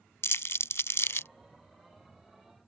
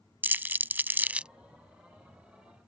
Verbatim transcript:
(no speech)